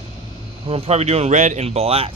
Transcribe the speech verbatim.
We're gonna probably doing red and black.